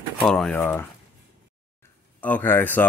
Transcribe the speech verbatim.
Hold on, y'all. Okay, so